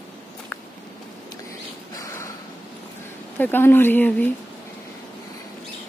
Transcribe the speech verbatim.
थकान हो रही है अभी।